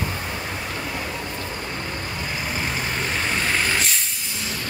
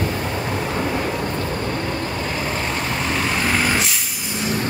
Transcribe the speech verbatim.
(no speech)